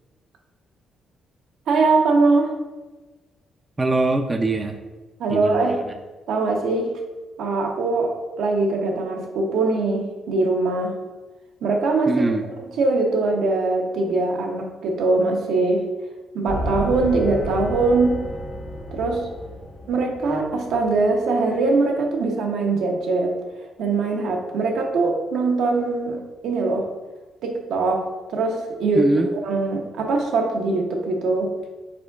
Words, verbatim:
Hai Alvano, Halo Kak Dia, halo, gimana eh, gimana? tahu gak sih? uh, aku lagi kedatangan sepupu nih di rumah. Mereka masih Mm-mm. kecil gitu, ada tiga anak gitu, masih empat tahun, tiga tahun. Terus mereka, astaga, seharian mereka tuh bisa main gadget dan main H P. Mereka tuh nonton ini loh, TikTok, terus YouTube, Mm-mm. yang apa short di YouTube gitu.